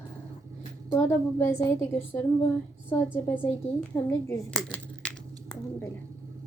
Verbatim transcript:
Bu arada bu bezeyi de göstereyim. Bu sadece bezey değil, hem de güzgüdür. Bakın böyle.